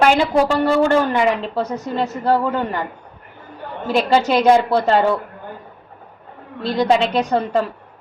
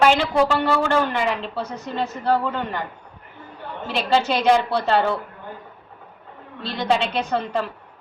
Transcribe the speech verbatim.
పైన కోపంగా కూడా ఉన్నాడండి, పొసెసివ్నెస్గా కూడా ఉన్నాడు. మీరు ఎక్కడ చేజారిపోతారో, మీరు తనకే సొంతం.